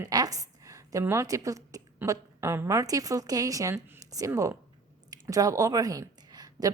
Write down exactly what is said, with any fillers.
X, the multiple, uh, multiplication symbol, drop over him. The